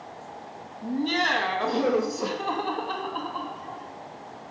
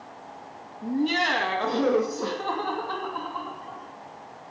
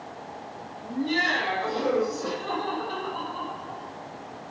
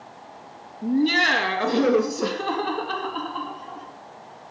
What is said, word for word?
Nie!